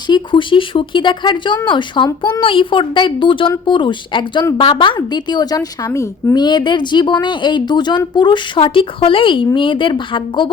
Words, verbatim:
হাসি খুশি সুখী দেখার জন্য সম্পূর্ণ ইফোর্ট দেয় দুজন পুরুষ, একজন বাবা, দ্বিতীয়জন স্বামী। মেয়েদের জীবনে এই দুজন পুরুষ সঠিক হলেই মেয়েদের ভাগ্য